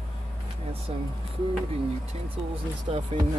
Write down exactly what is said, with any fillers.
Has some food and utensils and stuff in there.